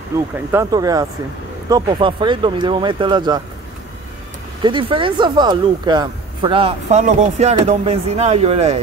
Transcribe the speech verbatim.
Luca, intanto grazie. Troppo fa freddo, mi devo mettere la giacca. Che differenza fa, Luca, fra farlo gonfiare da un benzinaio e lei?